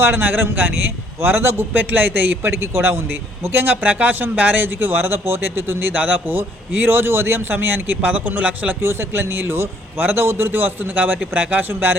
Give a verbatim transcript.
విజయవాడ నగరం కానీ వరద గుప్పెట్లు అయితే ఇప్పటికీ కూడా ఉంది. ముఖ్యంగా ప్రకాశం బ్యారేజ్కి వరద పోటెత్తుతుంది. దాదాపు ఈ రోజు ఉదయం సమయానికి పదకొండు లక్షల క్యూసెక్ల నీళ్లు వరద ఉధృతి వస్తుంది. కాబట్టి ప్రకాశం బ్యారేజ్